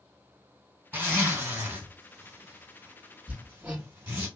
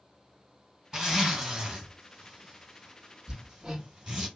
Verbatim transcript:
(no speech)